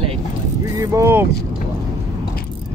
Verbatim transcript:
Ghi boom.